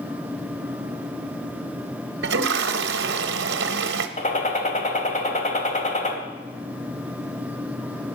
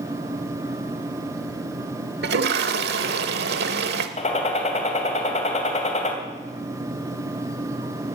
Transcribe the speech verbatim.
(no speech)